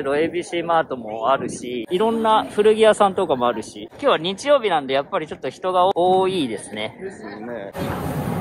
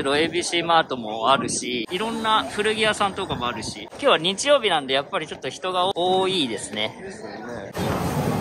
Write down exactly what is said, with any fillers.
エービーシー マートもあるし、いろんな古着屋さんとかもあるし、今日は日曜日なんでやっぱりちょっと人が多いですね。